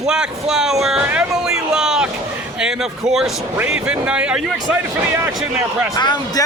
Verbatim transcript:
Black Flower, Emily Locke, and of course, Raven Knight. Are you excited for the action there, Preston? I'm